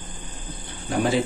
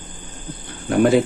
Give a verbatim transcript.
เราไม่ได้